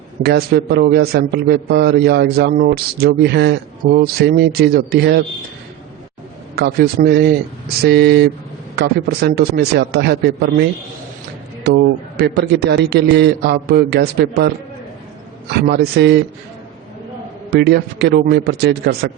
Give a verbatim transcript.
Gas paper हो गया, sample paper या एग्ज़ाम नोट्स जो भी हैं वो सेम ही चीज़ होती है। काफ़ी उसमें से काफ़ी परसेंट उसमें से आता है पेपर में। तो पेपर की तैयारी के लिए आप गैस पेपर हमारे से पीडीएफ के रूप में परचेज कर सकते हैं।